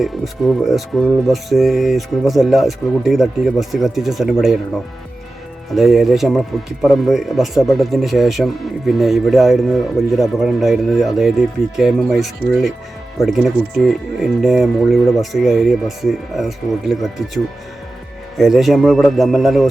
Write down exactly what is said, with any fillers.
School school bus school ബസ്സല്ല school കുട്ടിക്ക് തട്ടിയിട്ട് bus കത്തിച്ച സ്ഥലം ഇവിടെയാണോ? അത് ഏകദേശം നമ്മൾ പുക്കിപ്പറമ്പ് ബസ് അപകടത്തിന് ശേഷം പിന്നെ ഇവിടെ ആയിരുന്നു വലിയൊരു അപകടം ഉണ്ടായിരുന്നത്. അതായത് പി കെ എം എം ഹൈസ്കൂളിൽ പഠിക്കുന്ന കുട്ടി എൻ്റെ മുകളിലൂടെ ബസ് കയറി ബസ് സ്പോട്ടിൽ കത്തിച്ചു. ഏകദേശം നമ്മളിവിടെ ദമ്മല്ലാൽ